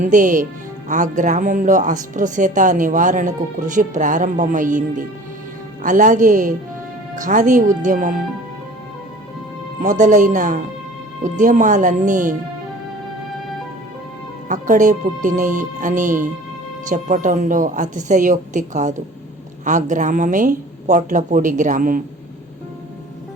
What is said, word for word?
అందే ఆ గ్రామంలో అస్పృశ్యత నివారణకు కృషి ప్రారంభమయ్యింది. అలాగే ఖాదీ ఉద్యమం మొదలైన ఉద్యమాలన్నీ అక్కడే పుట్టినయి అని చెప్పటంలో అతిశయోక్తి కాదు. ఆ గ్రామమే పొట్లపూడి గ్రామం.